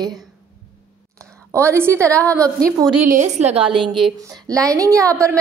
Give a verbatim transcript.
और इसी तरह हम अपनी पूरी लेस लगा लेंगे। लाइनिंग यहाँ पर